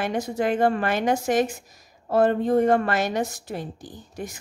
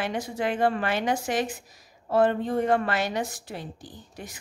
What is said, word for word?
Minus हो जाएगा minus x और ये होगा माइनस ट्वेंटी। तो